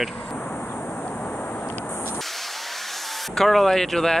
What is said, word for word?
Correlated to that.